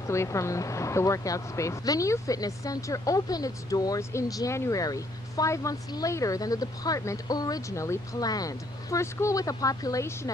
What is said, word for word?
away from the workout space. The new fitness center opened its doors in January, five months later than the department originally planned. For a school with a population